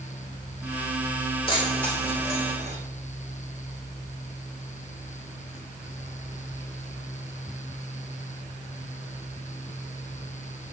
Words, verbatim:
(no speech)